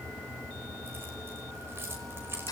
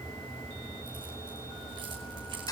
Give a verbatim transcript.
(no speech)